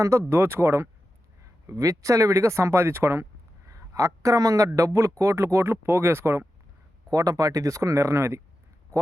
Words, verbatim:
అంతా దోచుకోవడం, విచ్చలవిడిగా సంపాదించుకోవడం, అక్రమంగా డబ్బులు కోట్లు కోట్లు పోగేసుకోవడం కూటమి పార్టీ తీసుకున్న నిర్ణయం అది.